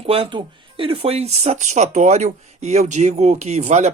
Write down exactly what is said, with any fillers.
Enquanto ele foi satisfatório e eu digo que vale a